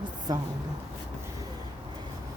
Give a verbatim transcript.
Sağ olun.